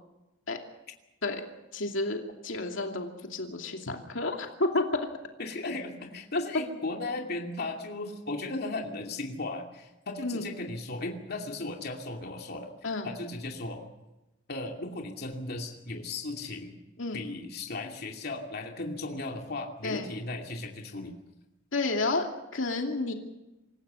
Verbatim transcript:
对对，其实基本上都不怎么去上课。但是英国那边他就，我觉得他很人性化，他就直接跟嗯你说，诶，那时是我教授跟我说的，他就嗯直接说，呃，如果你真的是有事情嗯，比来学校来的更重要的话，没问题，对那你去先去处理。对，然后可能你